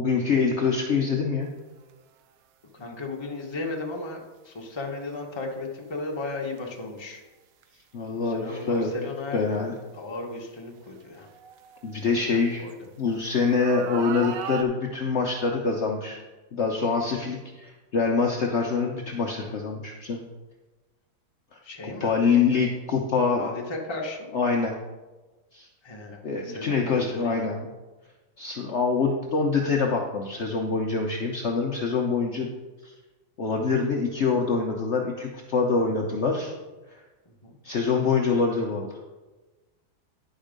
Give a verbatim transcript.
Bugünkü El Clasico'yu izledin mi ya? Kanka bugün izleyemedim ama sosyal medyadan takip ettiğim kadarıyla bayağı iyi maç olmuş. Vallahi Barcelona ağır bir üstünlük koydu ya. Bir de şey, bu sene oynadıkları bütün maçları kazanmış. Daha sonra Hansi Flick Real Madrid'e karşı oynadığı bütün maçları kazanmış bu sene. Şey Kupa, Lig, Kupa. Madrid'e karşı. Aynen. He, e, bütün El Clasico aynen. O, o detayına bakmadım sezon boyunca bir şeyim. Sanırım sezon boyunca olabilir mi? İki orada oynadılar, iki kupada oynadılar. Sezon boyunca olabilir bu arada.